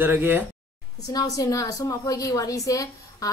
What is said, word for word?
जरगे इसनाव सिना assume अखोगी वारी से